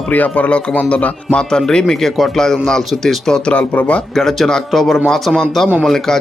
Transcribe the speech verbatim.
ప్రియ పరలోకమందున మా తండ్రి మీకే కోట్లాది వందనాలు స్తుతి స్తోత్రాలు ప్రభా. గడిచిన అక్టోబర్ మాసం అంతా మమ్మల్ని